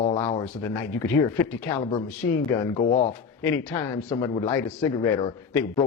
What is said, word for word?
all hours of the night. You could hear a fifty caliber machine gun go off anytime someone would light a cigarette or they broke